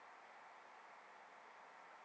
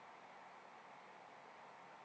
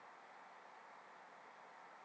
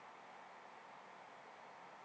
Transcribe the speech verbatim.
(no speech)